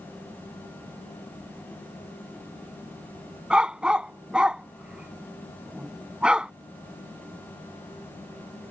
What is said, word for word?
(no speech)